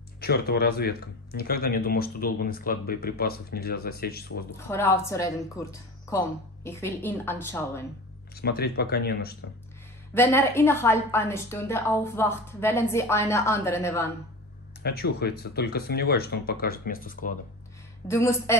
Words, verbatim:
Чертова разведка. Никогда не думал, что долбанный склад боеприпасов нельзя засечь с воздуха. Hör auf zu reden, Kurt. Komm, ich will ihn anschauen. Смотреть пока не на что. Wenn er innerhalb einer Stunde aufwacht, wählen Sie eine andere Wand. Очухается, только сомневаюсь, что он покажет место склада. Du musst